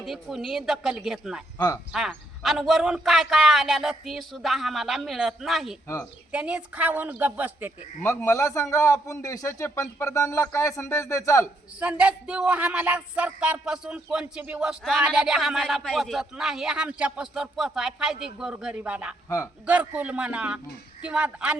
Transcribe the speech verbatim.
ती कुणी दखल घेत नाही हा हा आणि वरून काय काय आल्याला ती सुद्धा आम्हाला मिळत नाही त्यांनीच खाऊन गप्प बसते ते. मग मला सांगा, आपण देशाचे पंतप्रधानला काय संदेश देचाल? संदेश देऊ, आम्हाला सरकारपासून कोणची बी वस्तू आलेली आम्हाला पोहोचत नाही, आमच्या पासून पोहोचाय पाहिजे गोरगरिबाला. घरकुल म्हणा किंवा